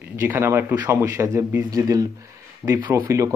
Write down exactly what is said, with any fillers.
যেখানে আমার একটু সমস্যা যে বীজ যদি দি প্রোফিল